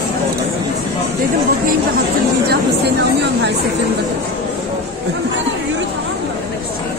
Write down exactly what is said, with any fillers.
Dedim bakayım da hatırlayacağım mı? Seni anıyorum her seferinde. Yürü tamam mı?